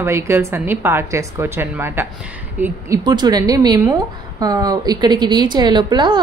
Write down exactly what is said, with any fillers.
Vehicles అన్నీ park చేసుకోవచ్చు అనమాట. ఇప్పుడు చూడండి మేము ఇక్కడికి రీచ్ అయ్యే లోపల